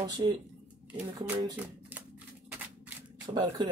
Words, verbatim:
shit in the community. Somebody could have